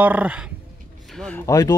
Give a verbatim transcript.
Aydo